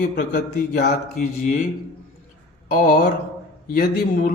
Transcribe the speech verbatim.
की प्रकृति ज्ञात कीजिए और यदि मूल